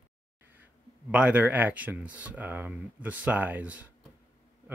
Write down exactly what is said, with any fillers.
by their actions, um, the size